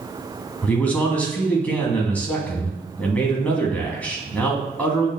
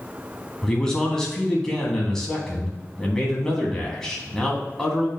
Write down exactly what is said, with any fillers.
But he was on his feet again in a second and made another dash, now utterly